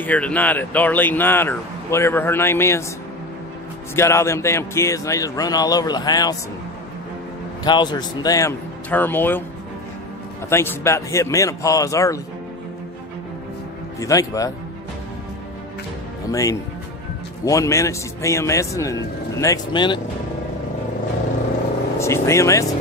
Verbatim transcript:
Here tonight at Darlene Knight, or whatever her name is. She's got all them damn kids and they just run all over the house and cause her some damn turmoil. I think she's about to hit menopause early, if you think about it. I mean, one minute she's PMSing and the next minute she's PMSing.